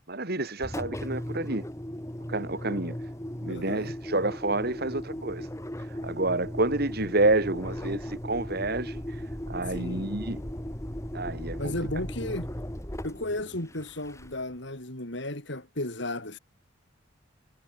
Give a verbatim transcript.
Maravilha, você já sabe que não é por ali o, cam o caminho, né? Joga fora e faz outra coisa. Agora, quando ele diverge algumas vezes, se converge, Sim. aí, aí é Mas é bom complicado. que eu conheço um pessoal da análise numérica pesada.